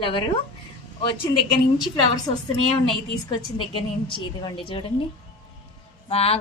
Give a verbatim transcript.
Flower వచ్చిన దగ్గర నుంచి ఫ్లవర్స్ వస్తూనే ఉన్నాయి, తీసుకొచ్చిన దగ్గర నుంచి. ఇదిగోండి చూడండి, బాగా